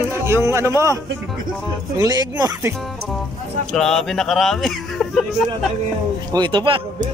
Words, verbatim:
Yung ano mo? Yung liig mo. Grabe, nakarami. Oh, ito pa.